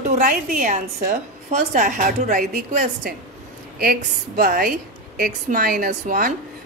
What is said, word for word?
To write the answer, first I have to write the question. X by x minus one